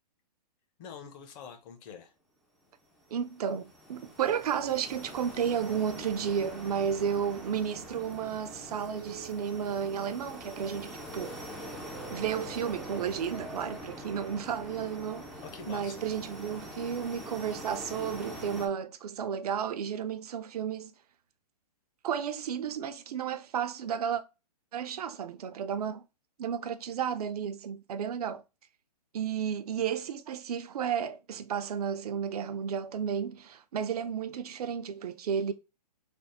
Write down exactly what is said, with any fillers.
Não, nunca ouvi falar como que é. Então, por acaso acho que eu te contei algum outro dia, mas eu ministro uma sala de cinema em alemão, que é pra gente, tipo, ver o filme com legenda, claro, pra quem não fala em alemão, Ó que mas massa. pra gente ver o filme, conversar sobre, ter uma discussão legal, e geralmente são filmes conhecidos, mas que não é fácil da galera achar, sabe? Então é pra dar uma democratizada ali, assim, é bem legal. E, e esse em específico é, se passa na Segunda Guerra Mundial também, mas ele é muito diferente, porque ele